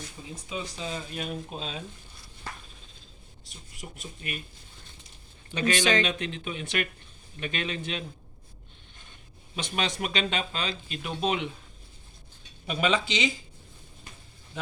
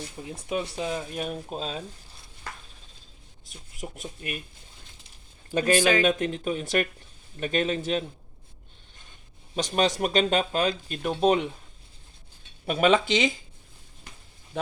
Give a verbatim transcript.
Pag-install sa yang kuan, suk-suk-suk eight. Lagay insert. Lang natin dito, insert. Lagay lang diyan. Mas mas maganda pag i-double. Pag malaki,